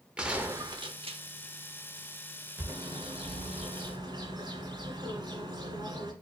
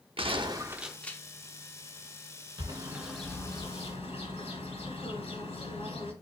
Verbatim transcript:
(no speech)